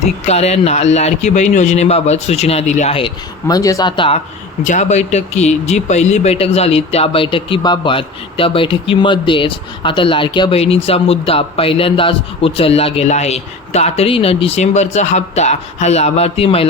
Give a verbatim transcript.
अधिकाऱ्यांना लाडकी बहीण योजनेबाबत सूचना दिल्या आहेत. म्हणजेच आता ज्या बैठकी जी पहिली बैठक झाली त्या बैठकीबाबत त्या बैठकीमध्येच आता लाडक्या बहिणीचा मुद्दा पहिल्यांदाच उचलला गेला आहे. तातडीनं डिसेंबरचा हप्ता हा लाभार्थी महिला